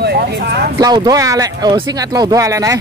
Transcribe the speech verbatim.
Lẩu thoa lại, ở sinh ăn lẩu thoa lại này.